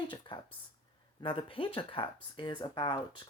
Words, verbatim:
Page of Cups. Now, the Page of Cups is about